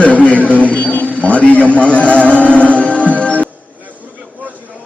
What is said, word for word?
வேண்டும் மாரியம்மா.